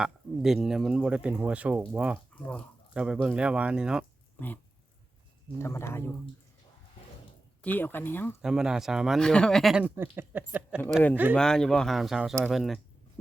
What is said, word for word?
ดินเนี่ยมันบ่ได้เป็นหัวโชคบ่บ่เจ้าไปเบิ่งแล้ววานนี่เนาะแม่นธรรมดาอยู่จี้เอากันยังธรรมดาสามัญอยู่แม่นเอิ้นสิมาอยู่บ่หามชาวซอยเพิ่นนี่